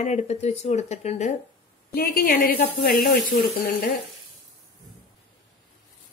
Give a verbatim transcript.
ഞാൻ അടുപ്പത്ത് വെച്ച് കൊടുത്തിട്ടുണ്ട്. ഇതിലേക്ക് ഞാനൊരു കപ്പ് വെള്ളം ഒഴിച്ചു കൊടുക്കുന്നുണ്ട്.